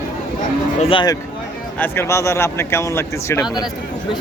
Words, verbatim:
তো যাই হোক, আজকের বাজার আপনার কেমন লাগতেছে সেটা বলুন।